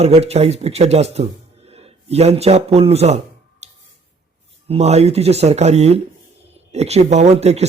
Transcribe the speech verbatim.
गट चाळीसपेक्षा जास्त यांच्या पोलनुसार महायुतीचे सरकार येईल एकशे बावन्न ते एकशे